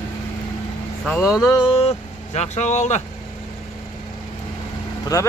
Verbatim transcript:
Salonu жақсы алды.